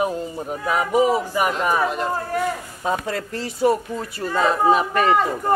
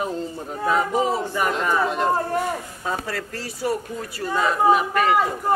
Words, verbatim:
Umro, da Bog da ga, pa prepisao kuću na, na petu.